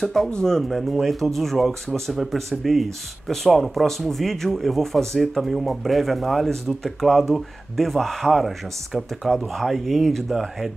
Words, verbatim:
você está usando, né? Não é em todos os jogos que você vai perceber isso. Pessoal, no próximo vídeo eu vou fazer também uma breve análise do teclado Devarajas, que é o teclado high-end da Red